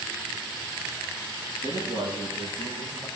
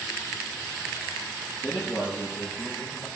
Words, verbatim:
Ele gosta de